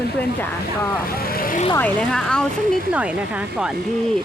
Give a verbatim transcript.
เพื่อนๆจ๋าก็หน่อยนะคะเอาสักนิดหน่อยนะคะก่อนที่